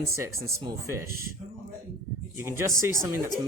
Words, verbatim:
insects and small fish. You can just see something that's